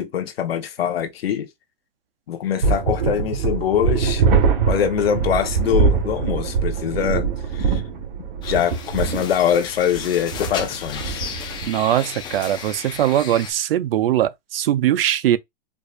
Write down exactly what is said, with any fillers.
Depois de acabar de falar aqui, vou começar a cortar as minhas cebolas, fazer a mise en place do, do almoço. Precisa já começando a dar hora de fazer as preparações. Nossa, cara, você falou agora de cebola, subiu o cheiro